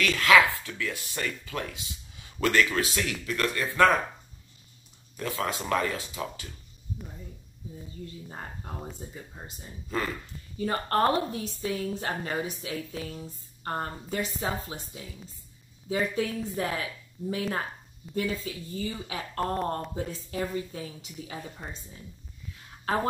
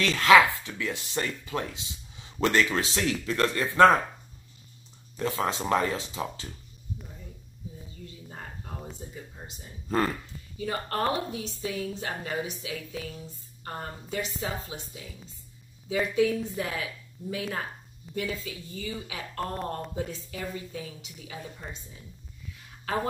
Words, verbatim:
We have to be a safe place where they can receive, because if not, they'll find somebody else to talk to. Right. And that's usually not always a good person. Hmm. You know, all of these things, I've noticed eight things, um, they're selfless things. They're things that may not benefit you at all, but it's everything to the other person. I want